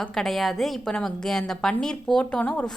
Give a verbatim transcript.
கிடையாது. இப்போ நம்ம அந்த பன்னீர் போட்டோன்னா ஒரு